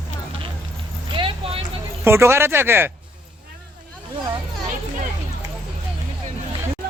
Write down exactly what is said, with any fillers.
Photo काढायचा का?